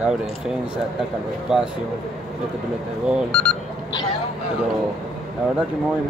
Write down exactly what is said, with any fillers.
Abre defensa, ataca el espacio, mete pelota de gol, pero la verdad que muy